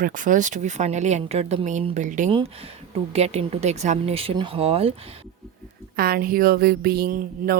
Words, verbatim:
breakfast, we finally entered the main building to get into the examination hall, and here we're being